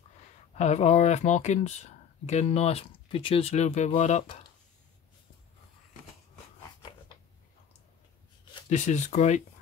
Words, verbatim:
have R F markings. Again, nice pictures, a little bit of write up. This is great.